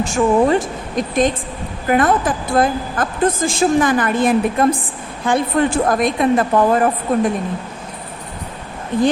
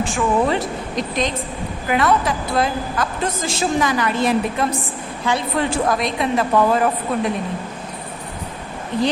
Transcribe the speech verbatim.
controlled, it takes Pranav Tattva up to Sushumna Nadi and becomes helpful to awaken the power of Kundalini.